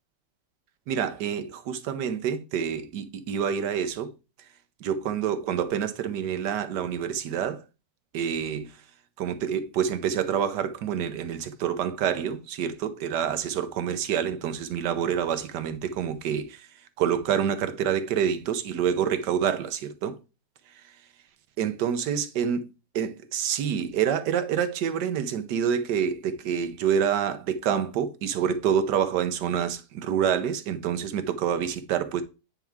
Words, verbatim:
Mira, eh, justamente te i- i- iba a ir a eso. Yo cuando, cuando apenas terminé la, la universidad, eh, como te- eh, pues empecé a trabajar como en el, en el sector bancario, ¿cierto? Era asesor comercial, entonces mi labor era básicamente como que colocar una cartera de créditos y luego recaudarla, ¿cierto? Entonces, en, en- sí, era, era, era chévere en el sentido de que, de que yo era de campo y sobre todo trabajaba en zonas rurales, entonces me tocaba visitar pues